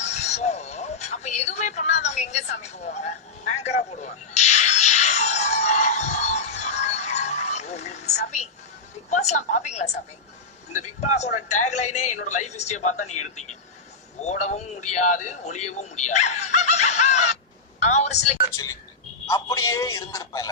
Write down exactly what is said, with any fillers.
அப்ப எதுவுமே பண்ணாதவங்க எங்க சாமி போவாங்க? ஆங்கரா போடுவாங்க. சாமி பிக் பாஸ்லாம் பாப்பீங்களா சாமி? இந்த பிக் பாஸோட டேக் லைனே என்னோட லைஃப் ஹிஸ்டரியை பார்த்தா நீங்க எடுத்தீங்க. ஓடவும் முடியாது, ஒளியவும் முடியாது. நான் ஒரு சில அப்படியே இருந்திருப்பேன்.